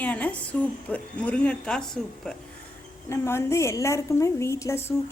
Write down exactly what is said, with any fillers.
Soup, முருங்கைக்காய் soup. நம்ம வந்து எல்லாருக்குமே வீட்டில் சூப்